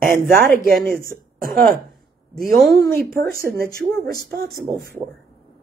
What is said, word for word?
And that, again, is uh, the only person that you are responsible for.